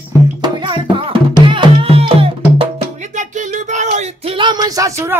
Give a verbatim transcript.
तुला किली बाई तिला मैं ससुरा